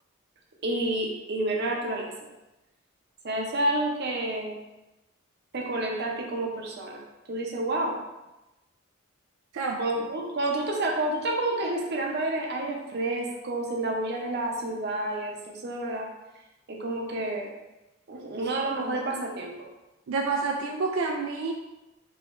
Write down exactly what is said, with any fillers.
y, y ver la naturaleza. O sea, eso es algo que te conecta a ti como persona. Tú dices, wow. O sea, cuando, cuando, tú, te, cuando tú estás como que respirando aire, aire fresco, sin la bulla de la ciudad y eso, eso de verdad es como que uno de los mejores pasatiempos. De pasatiempo que a mí